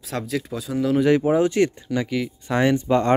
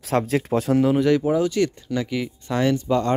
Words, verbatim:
subject পছন্দ অনুযায়ী পড়া উচিত নাকি সায়েন্স বা আর্টস